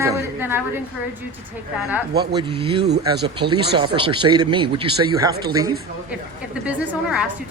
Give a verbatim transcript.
I would, then I would encourage you to take that up. What would you, as a police officer, say to me? Would you say you have to leave? If, if the business owner asked you